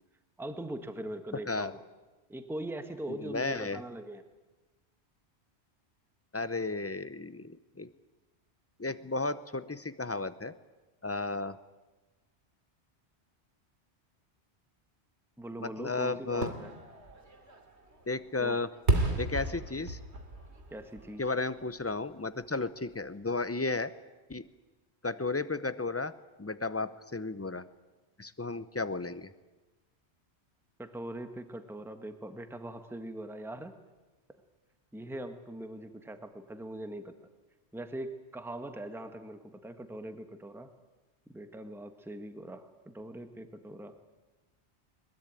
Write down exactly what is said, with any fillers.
अब तुम पूछो फिर मेरे को, देखता हूँ। ये कोई ऐसी तो हो जो मुझे पता ना मैं लगे। अरे एक, एक बहुत छोटी सी कहावत है। आ, बोलो बोलो, कौन सी मतलब कहावत है? एक कौन? एक ऐसी चीज कैसी के चीज? बारे में पूछ रहा हूँ। मतलब चलो ठीक है, दो ये है कि कटोरे पे कटोरा, बेटा बाप से भी गोरा। इसको हम क्या बोलेंगे? कटोरे पे कटोरा, बेटा बेटा बाप से भी गोरा, यार। ये अब तुमने मुझे कुछ ऐसा पूछा जो मुझे नहीं पता। वैसे एक कहावत है जहां तक मेरे को पता है, कटोरे पे कटोरा, बेटा बाप से भी गोरा। कटोरे पे कटोरा,